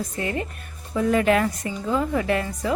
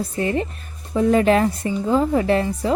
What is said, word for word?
ಸೇರಿ full dancing dance